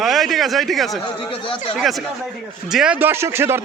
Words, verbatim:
ঠিক আছে ঠিক আছে ঠিক আছে যে দর্শক সে